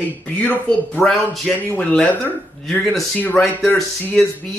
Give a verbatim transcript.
A beautiful brown genuine leather. You're gonna see right there C S B